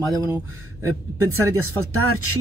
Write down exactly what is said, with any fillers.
ma devono eh, pensare di asfaltarci.